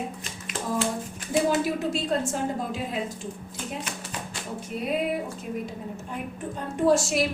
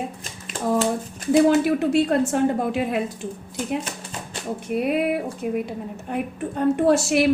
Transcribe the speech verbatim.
They want you to be concerned about your health to, ठीक है. Okay okay wait a minute, I to I am to ashamed